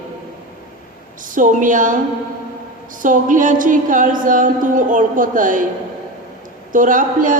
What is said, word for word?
सोम्या, सगळ्यांची काळजां तूं ओळखताय, तर आपल्या